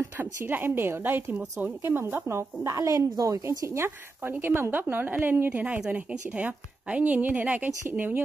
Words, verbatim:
Thậm chí là em để ở đây thì một số những cái mầm gốc nó cũng đã lên rồi các anh chị nhé. Có những cái mầm gốc nó đã lên như thế này rồi này, các anh chị thấy không? Đấy, nhìn như thế này các anh chị, nếu như